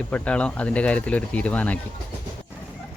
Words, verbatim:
പട്ടാളം അതിൻ്റെ കാര്യത്തിലൊരു തീരുമാനമാക്കി.